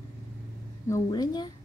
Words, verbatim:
Ngủ đấy nhá.